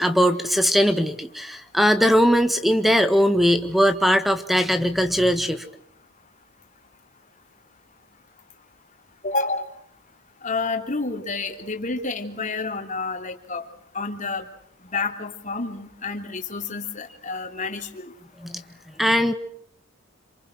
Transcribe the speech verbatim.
about sustainability. Uh, the Romans, in their own way, were part of that agricultural shift. Uh, true, they they built an empire on uh, like uh, on the back of farming and resources uh, management. And